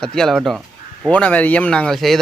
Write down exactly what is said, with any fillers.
கத்தியால் வெட்டணும். போன வரியும் நாங்கள் செய்த